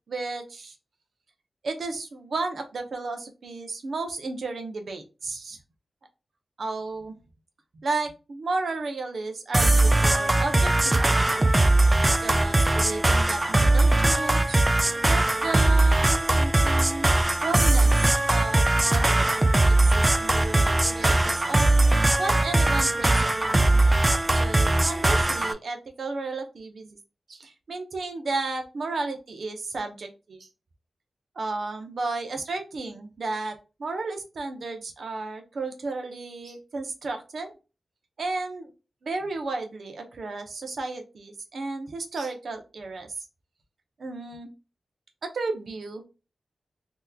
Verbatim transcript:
which it is one of the philosophy's most enduring debates. Oh, like moral realists argue for objectivity, the believing that moral truths, but the wrongness of what anyone brings. So conversely, ethical relativists maintain that morality is subjective um, by asserting that moral standards are culturally constructed and vary widely across societies and historical eras. Um, a third view